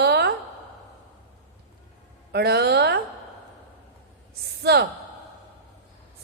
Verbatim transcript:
ળ સ